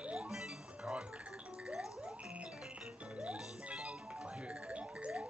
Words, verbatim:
God.